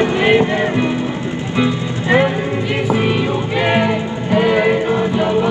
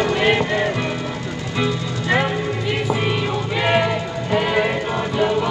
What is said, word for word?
Ten dix y